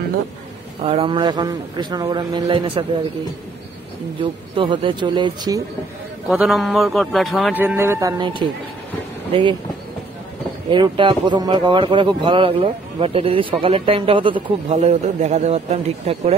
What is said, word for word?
বন্ধু, আর আমরা এখন কৃষ্ণনগরের মেন লাইনের সাথে আর কি যুক্ত হতে চলেছি। কত নম্বর প্ল্যাটফর্মে ট্রেন দেবে তার নেই ঠিক। দেখি এই রুটটা প্রথমবার কভার করে খুব ভালো লাগলো, বাট এটা যদি সকালের টাইমটা হতো তো খুব ভালোই হতো, দেখাতে পারতাম ঠিকঠাক করে।